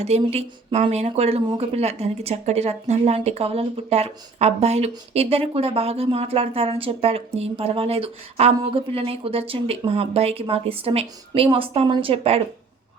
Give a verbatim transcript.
అదేమిటి మా మేనకోడలు మూగపిల్ల, దానికి చక్కటి రత్నం లాంటి కవలలు పుట్టారు, అబ్బాయిలు ఇద్దరు కూడా బాగా మాట్లాడతారని చెప్పాడు. ఏం పర్వాలేదు, ఆ మూగపిల్లనే కుదర్చండి, మా అబ్బాయికి మాకు ఇష్టమే, మేము వస్తామని చెప్పాడు.